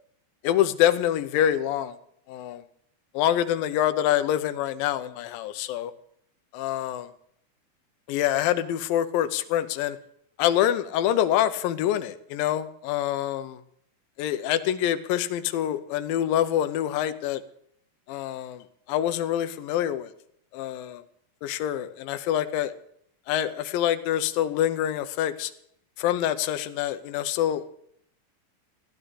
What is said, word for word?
it was definitely very long, um, longer than the yard that I live in right now in my house. So, um, yeah, I had to do four court sprints, and I learned I learned a lot from doing it. You know, um, it, I think it pushed me to a new level, a new height that um, I wasn't really familiar with, uh, for sure. And I feel like I, I, I feel like there's still lingering effects from that session that you know still